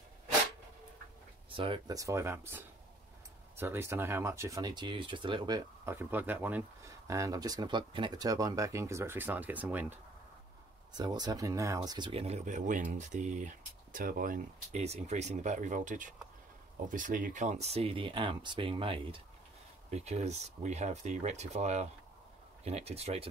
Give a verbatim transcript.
So that's five amps. So at least I know how much. If I need to use just a little bit, I can plug that one in. And I'm just going to plug connect the turbine back in because we're actually starting to get some wind. So what's happening now is because we're getting a little bit of wind, the turbine is increasing the battery voltage. Obviously you can't see the amps being made because we have the rectifier connected straight to